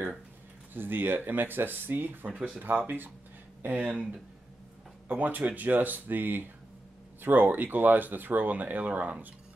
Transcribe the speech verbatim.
This is the uh, M X S C from Twisted Hobbies, and I want to adjust the throw or equalize the throw on the ailerons.